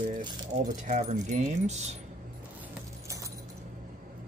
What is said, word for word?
with all the tavern games.